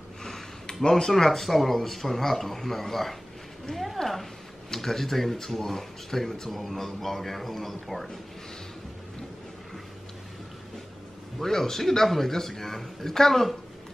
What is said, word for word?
Mom, I'm gonna have to stop with all this fun hot though. I'm not gonna lie. Yeah. Because she's taking it to a, she's taking it to a whole nother ball game, a whole nother part. But yo, she could definitely make this again. It's kind of.